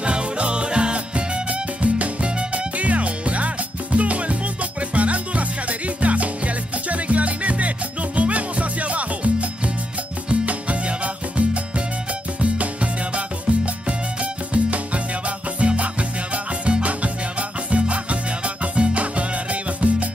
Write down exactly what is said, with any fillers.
la aurora. Y ahora, todo el mundo preparando las caderitas y al escuchar el clarinete nos movemos hacia abajo. Hacia abajo. Hacia abajo. Hacia abajo. Hacia abajo. Hacia abajo. Hacia abajo. Hacia abajo. Hacia abajo. Hacia abajo. Para arriba.